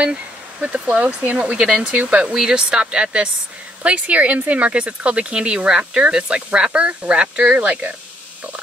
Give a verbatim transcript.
with the flow, seeing what we get into, but we just stopped at this place here in Saint Marcus. It's called the Candy Raptor. It's like rapper, raptor, like a